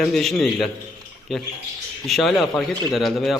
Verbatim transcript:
Hem de eşinle ilgilen. Gel. Dişi hala fark etmedi herhalde veya